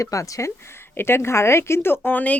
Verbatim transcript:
পাচ্ছেন এটা ঘাড়ে কিন্তু অনেক